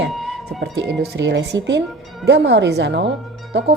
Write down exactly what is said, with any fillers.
seperti industri lecitin, gamma oryzanol,